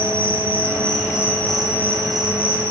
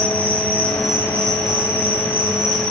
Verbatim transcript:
(no speech)